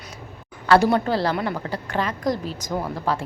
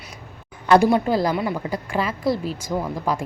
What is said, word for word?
அது மட்டும் இல்லாமல் நம்மக்கிட்ட கிராக்கிள் பீட்ஸும் வந்து பார்த்திங்கன்னா